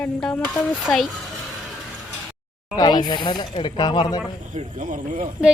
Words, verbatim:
രണ്ടാമത്തെ ബസ്സായി എടുക്കാൻ പറഞ്ഞു.